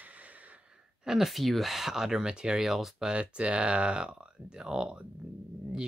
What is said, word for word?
and a few other materials, but uh, all, you